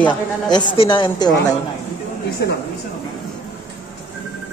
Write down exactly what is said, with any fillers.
S P na M T oh nine. Isa lang, isa lang.